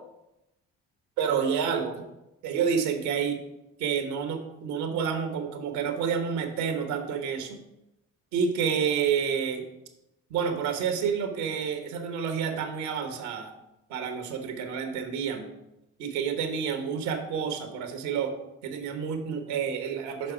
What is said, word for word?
Pero oye algo, ellos dicen que hay, que no, no, no nos podamos, como, como que no podíamos meternos tanto en eso. Y que, bueno, por así decirlo, que esa tecnología está muy avanzada para nosotros y que no la entendíamos. Y que yo tenía muchas cosas, por así decirlo, que tenía muy, eh, la persona